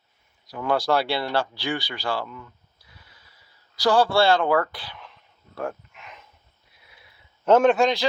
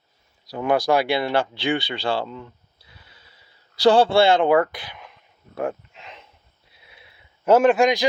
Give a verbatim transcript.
So I must not get enough juice or something. So hopefully that'll work. But I'm going to finish it.